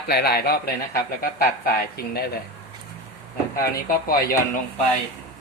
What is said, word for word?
หลายๆรอบเลยนะครับแล้วก็ตัดสายทิ้งได้เลยแล้วคราวนี้ก็ปล่อยหย่อนลงไป